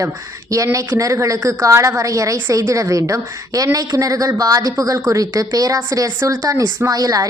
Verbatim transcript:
எண்ணெய் கிணறுகளுக்கு காலவரையறை செய்திட வேண்டும். எண்ணெய் கிணறுகள் பாதிப்புகள் குறித்து பேராசிரியர் சுல்தான் இஸ்மாயில்